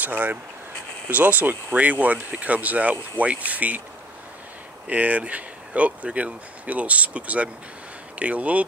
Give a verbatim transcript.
time. There's also a gray one that comes out with white feet. And, oh, they're getting a little spooked because I'm getting a little